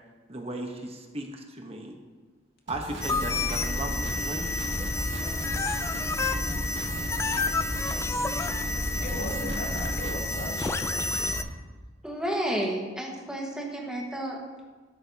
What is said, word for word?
the way she speaks to me, I actually think that she doesn't love me. Right, and for a second I thought